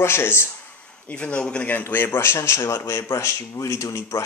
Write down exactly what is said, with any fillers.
Brushes. Even though we're going to get into airbrushing, show you how to airbrush, you really do need brushes.